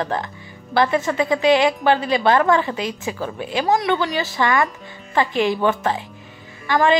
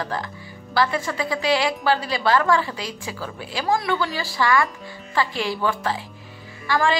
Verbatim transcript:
দাদা ভাতের সাথে খেতে একবার দিলে বারবার খেতে ইচ্ছে করবে, এমন লোভনীয় স্বাদ তাকে এই ভর্তায়। আমার